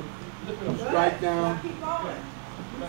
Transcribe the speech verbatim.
Strike down.